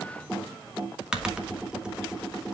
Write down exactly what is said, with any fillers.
(no speech)